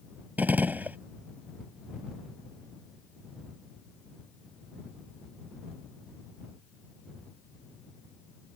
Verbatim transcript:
(no speech)